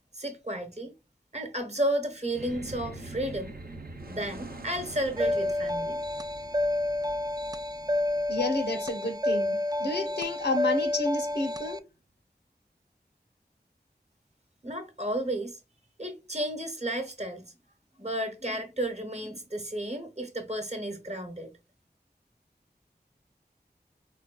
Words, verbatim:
sit quietly, and observe the feelings of freedom. Then I'll celebrate with family. Really, that's a good thing. Do you think our money changes people? Not always, it changes lifestyles, but character remains the same if the person is grounded.